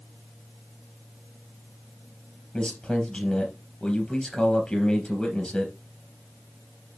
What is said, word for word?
Miss Plantagenet, will you please call up your maid to witness it?